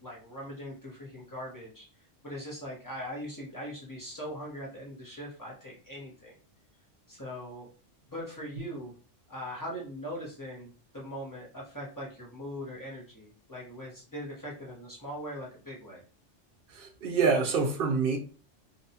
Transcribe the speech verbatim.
like rummaging through freaking garbage. But it's just like I, I used to I used to be so hungry at the end of the shift, I'd take anything. So, but for you, uh, how did noticing the moment affect like your mood or energy? Like, was did it affect it in a small way or like a big way? Yeah, so for me,